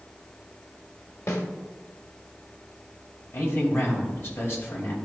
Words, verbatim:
Anything round is best for now.